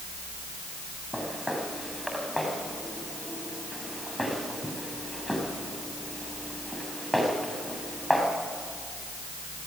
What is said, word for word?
(no speech)